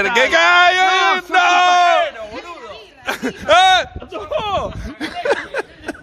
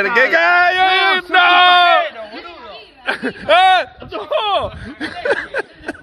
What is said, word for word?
cái cái no.